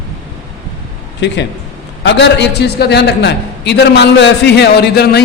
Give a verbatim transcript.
ठीक है। अगर एक चीज़ का ध्यान रखना है, इधर मान लो एफ ही है और इधर नहीं